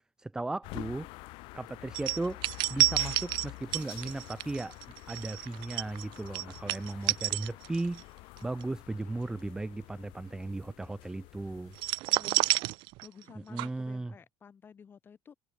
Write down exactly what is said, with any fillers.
Setahu aku, Kak Patricia tuh bisa masuk meskipun nggak nginep, tapi ya ada fee-nya gitu loh. Nah kalau emang mau cari sepi, bagus berjemur lebih baik di pantai-pantai yang di hotel-hotel itu. Bagusan mana tuh yang Hmm, kayak pantai di hotel itu